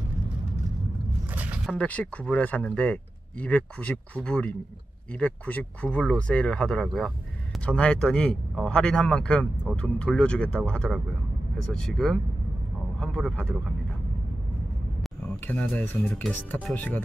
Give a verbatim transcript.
삼백십구 불에 샀는데 이백구십구 불이 이백구십구 불로 세일을 하더라고요. 전화했더니 어, 할인한 만큼 어, 돈 돌려주겠다고 하더라고요. 그래서 지금 어, 환불을 받으러 갑니다. 어, 캐나다에서는 이렇게 스탑 표시가